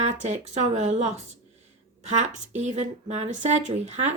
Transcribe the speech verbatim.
heartache, sorrow, loss, perhaps even minor surgery. Heart